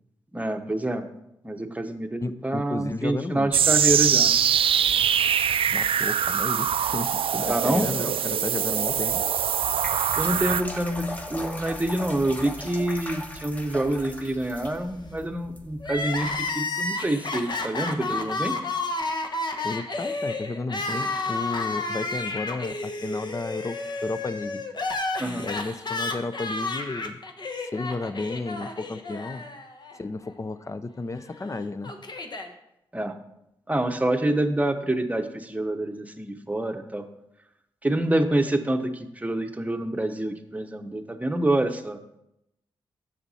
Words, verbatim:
É, pois é. Mas o Casemiro já In- tá em Inclusive, final de carreira já. matou, calma aí. Tá não? É, o cara tá jogando muito bem. Eu não tenho acompanhado o United não. Eu vi que tinha alguns jogos aí que eles ganharam, mas eu não, um Casemiro específico eu não sei se ele tá vendo que ele tá jogando bem. Ele tá, cara, tá jogando bem. O... Vai ter agora a final da Euro... Europa League. Uhum. E aí nesse final da Europa League, se ele jogar bem e não for campeão, se ele não for convocado, também é sacanagem, né? É. Ah, o Ancelotti ele deve dar prioridade pra esses jogadores assim de fora e tal. Porque ele não deve conhecer tanto aqui, os jogadores que estão jogando no Brasil aqui, por exemplo. Ele tá vendo agora só.